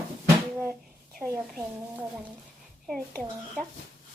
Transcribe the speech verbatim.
이걸 저 옆에 있는 걸 만들게 먼저